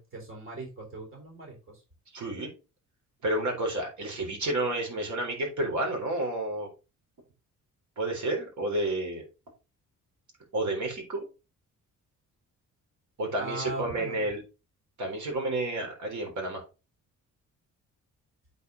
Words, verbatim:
Que son mariscos. ¿Te gustan los mariscos? Sí. Pero una cosa, el ceviche no es, me suena a mí que es peruano, ¿no? ¿Puede ser? ¿O de, o de México? ¿O también se Ah, come en bueno, el, también se come en- allí en Panamá?